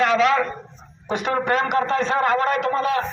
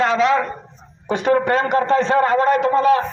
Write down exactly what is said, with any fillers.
आभार. कुस्तीवर प्रेम करताय सर, आवड आहे तुम्हाला.